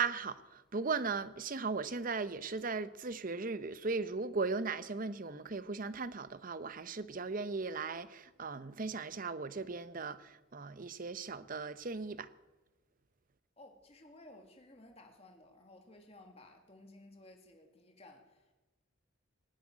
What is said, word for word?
好。不过呢，幸好我现在也是在自学日语，所以如果有哪一些问题我们可以互相探讨的话，我还是比较愿意来嗯分享一下我这边的呃一些小的建议吧。哦，其实我也有去日本的打算的，然后我特别希望把东京作为自己的第一站。